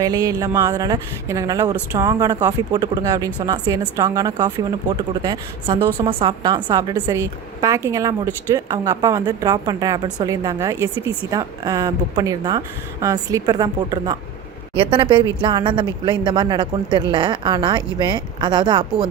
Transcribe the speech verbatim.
வேலையே இல்லைம்மா, அதனால் எனக்கு நல்ல ஒரு ஸ்ட்ராங்கான காஃபி போட்டு கொடுங்க அப்படின்னு சொன்னால் சரி ஸ்ட்ராங்கான காஃபி ஒன்று போட்டு கொடுத்தேன். சந்தோஷமாக சாப்பிட்டான். சாப்பிட்டுட்டு சரி பேக்கிங் எல்லாம் முடிச்சுட்டு அவங்க அப்பா வந்து ட்ராப் பண்ணுறேன் அப்படின்னு சொல்லியிருந்தாங்க. எஸ்சிடிசி தான் புக் பண்ணியிருந்தான், ஸ்லீப்பர் தான் போட்டிருந்தான். எத்தனை பேர் வீட்டில் அண்ணன் தம்பிக்குள்ளே இந்த மாதிரி நடக்கும்னு தெரில. ஆனால் இவன் அதாவது அப்பு வந்து